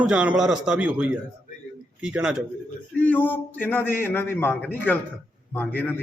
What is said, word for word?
ਜਾਣ ਵਾਲਾ ਰਸਤਾ ਵੀ ਉਹੀ ਹੈ, ਕੀ ਕਹਿਣਾ ਚਾਹੋਗੇ? ਉਹ ਇਹਨਾਂ ਦੀ ਇਹਨਾਂ ਦੀ ਮੰਗ ਨਹੀਂ ਗਲਤ, ਮੰਗ ਇਹਨਾਂ ਦੀ